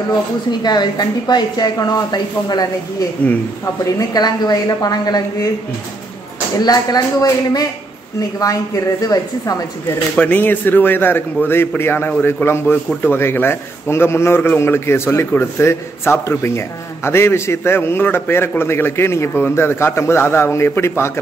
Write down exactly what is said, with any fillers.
பூசணிக்காய் கண்டிப்பா சேர்க்கணும் தைப்பொங்கல் அன்னைக்கு அப்படின்னு கிழங்கு வயல பனங்கிழங்கு எல்லா கிழங்கு வயலுமே இன்னைக்கு வாங்கிக்கிறது வச்சு சமைச்சுக்கிறது. இப்போ நீங்கள் சிறு வயதாக இருக்கும்போது இப்படியான ஒரு குழம்பு கூட்டு வகைகளை உங்கள் முன்னோர்கள் உங்களுக்கு சொல்லி கொடுத்து சாப்பிட்ருப்பீங்க. அதே விஷயத்த உங்களோட பேர குழந்தைகளுக்கு நீங்கள் இப்போ வந்து அதை காட்டும்போது அதை அவங்க எப்படி பார்க்குறாங்க?